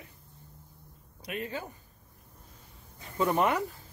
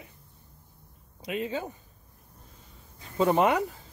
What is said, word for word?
There you go. Put them on.